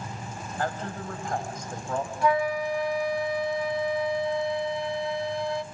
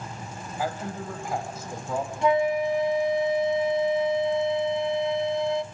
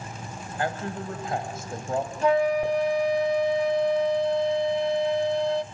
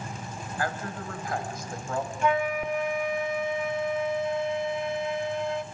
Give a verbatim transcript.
After the repast, they brought